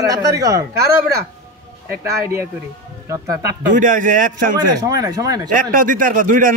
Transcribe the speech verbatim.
তাড়াতাড়ি কর কারো বড়া একটা আইডিয়া করি দুইটা হইছে এক চান্সে সময় নাই সময় নাই একটাও দিতে পারবা দুইটা